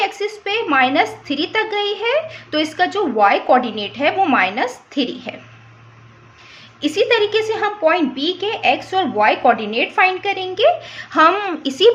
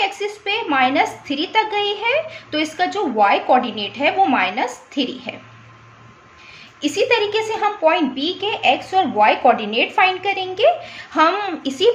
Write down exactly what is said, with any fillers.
Axis पे minus three तक गई है तो इसका जो y कोऑर्डिनेट है वो माइनस थ्री है। इसी तरीके से हम पॉइंट बी के x और y कोऑर्डिनेट फाइंड करेंगे। हम इसी